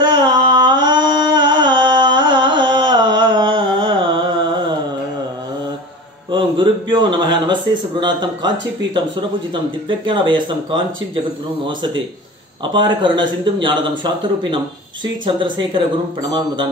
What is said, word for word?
ओम गुरुभ्यो नमः। नमस्ते सुगुणार्थम कांचीपीठम सुरपूजितम दिव्यज्ञानभयस्थम कांचीं जगद्गुरुं नमस्ते। अपार करुण सिंधुं ज्ञानदं शान्तरूपिणं श्री चंद्रशेखर गुरुं प्रणमामि।